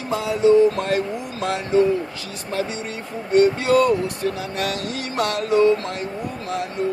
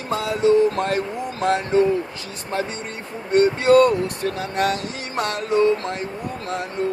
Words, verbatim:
Malo, my woman, oh, she's my beautiful baby, oh, say na na, Malo, my woman, oh.